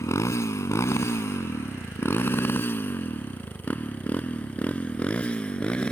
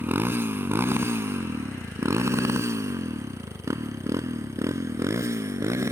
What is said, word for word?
(no speech)